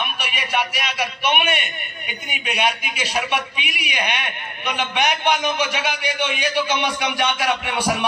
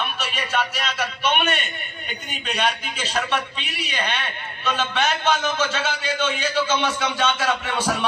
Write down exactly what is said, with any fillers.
हम तो ये चाहते हैं अगर तुमने इतनी बेगैरती के शरबत पी लिए हैं तो लब्बैक वालों को जगह दे दो, ये तो कम अज कम जाकर अपने मुसलमान